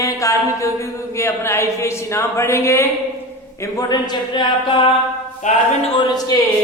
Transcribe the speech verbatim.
Carbon के अपने IPAC नाम पढ़ेंगे। इंपॉर्टेंट चैप्टर है आपका कार्बन और इसके